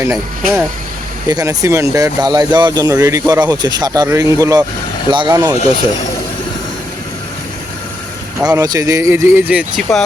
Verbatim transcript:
নাই। হ্যাঁ, এখানে সিমেন্টের ঢালাই দেওয়ার জন্য রেডি করা হচ্ছে, শাটারিংগুলো লাগানো হইতেছে। এখন হচ্ছে যে এই যে এই যে চিপা